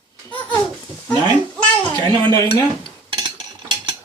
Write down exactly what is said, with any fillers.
Nein? Keine Mandarine?